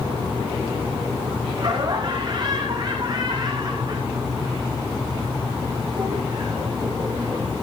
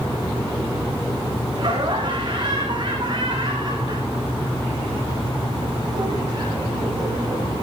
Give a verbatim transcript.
(no speech)